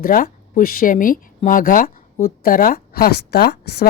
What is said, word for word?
ద్ర పుష్యమి మఘ ఉత్తర హస్త స్వ